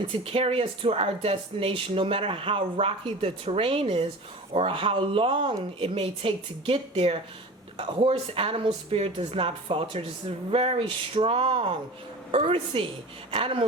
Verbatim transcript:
and to carry us to our destination, no matter how rocky the terrain is or how long it may take to get there. Horse animal spirit does not falter. This is a very strong, earthy animal